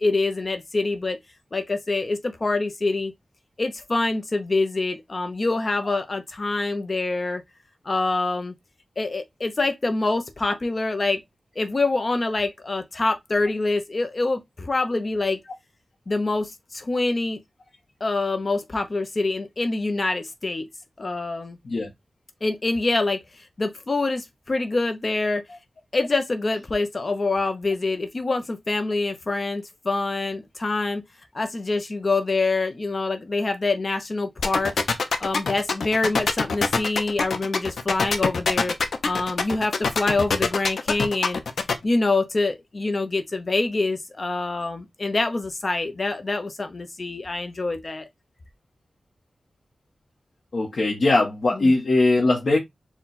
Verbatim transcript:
it is in that city. But like I said, it's the party city. It's fun to visit. Um, you'll have a, a time there. Um, it, it, it's like the most popular. Like if we were on a like a top thirty list, it it would probably be like the most twenty uh most popular city in, in the United States. Um, yeah, and and yeah, like the food is pretty good there. It's just a good place to overall visit. If you want some family and friends, fun time, I suggest you go there. You know, like they have that national park. Um, that's very much something to see. I remember just flying over there. Um, you have to fly over the Grand Canyon, you know, to you know get to Vegas. Um, and that was a sight. That that was something to see. I enjoyed that. Okay, yeah, but it, uh, Las Vegas